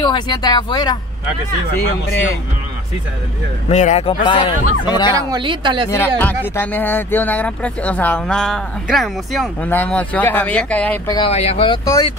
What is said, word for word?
¿Se siente allá afuera? Ah, que sí, sí, hombre. No, no, así se sentía. Mira, compadre. O sea, como mira, que eran bolitas le hacía. Mira, aquí también se sentía una gran presión, o sea, una... Gran emoción. Una emoción. Yo sabía que allá se pegaba allá, fue todito.